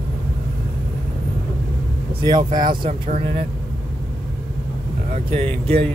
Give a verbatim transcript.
See how fast I'm turning it? Okay, and getting